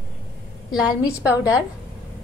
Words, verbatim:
लाल मिर्च पाउडर,